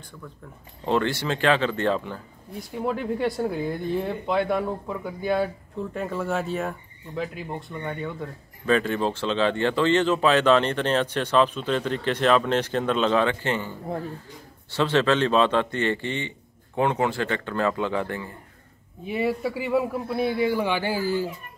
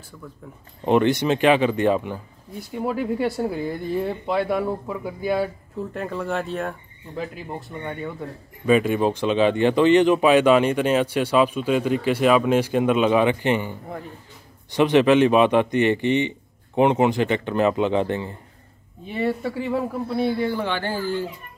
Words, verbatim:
सौ पचपन। और इसमें क्या कर दिया आपने? इसकी मॉडिफिकेशन करी है, ये पायदान ऊपर कर दिया, फ्यूल टैंक लगा दिया, बैटरी बॉक्स लगा दिया, उधर बैटरी बॉक्स लगा दिया। तो ये जो पायदान इतने अच्छे साफ सुथरे तरीके से आपने इसके अंदर लगा रखे हैं। हाँ जी। सबसे पहली बात आती है कि कौन कौन से ट्रैक्टर में आप लगा देंगे? ये तकरीबन कंपनी के लगा देंगे जी,